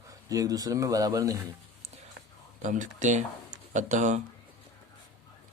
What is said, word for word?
जो एक दूसरे में बराबर नहीं है। तो हम लिखते हैं अतः